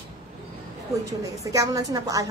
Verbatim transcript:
কই চলে গেছে। কেমন আছেন আপু?